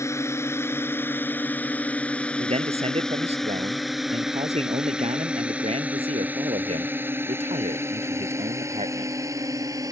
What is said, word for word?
He then descended from his throne, and causing only Ganem and the Grand Vizier follow him, retired into his own apartment.